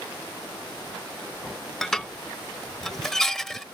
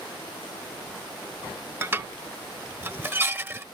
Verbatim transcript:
(no speech)